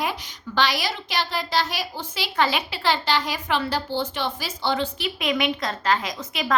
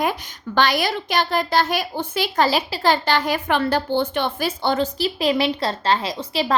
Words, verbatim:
है, बायर क्या करता है, उसे कलेक्ट करता है फ्रॉम द पोस्ट ऑफिस और उसकी पेमेंट करता है। उसके बाद